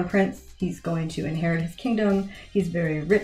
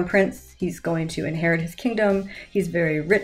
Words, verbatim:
prince. He's going to inherit his kingdom. He's very rich.